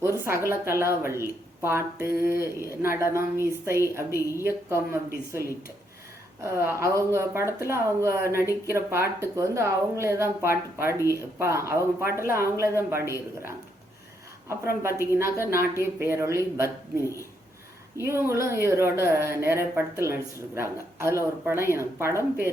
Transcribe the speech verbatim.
ஒரு சகல கலாவள்ளி, பாட்டு, நடனம், இசை, அப்படி இயக்கம் அப்படி சொல்லிட்டு அவங்க படத்தில் அவங்க நடிக்கிற பாட்டுக்கு வந்து அவங்களே தான் பாட்டு பாடி பா அவங்க பாட்டில் அவங்களே தான் பாடியிருக்கிறாங்க. அப்புறம் பார்த்தீங்கன்னாக்கா நாட்டிய பேரொளி பத்மினி, இவங்களும் இவரோட நிறைய படத்தில் நடிச்சிருக்கிறாங்க. அதில் ஒரு படம், எனக்கு படம் பேர்